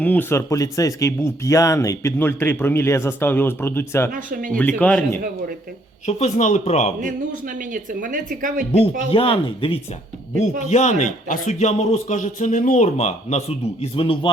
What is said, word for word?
мусор поліцейський був п'яний, під нуль цілих три промілі, я заставив його продутися в лікарні. Це ви говорите? Щоб ви знали правду. Не нужно мені це. Мене цікавить був підпал. Був п'яний, дивіться, був п'яний, а суддя Мороз каже, це не норма на суду. І звинувачує.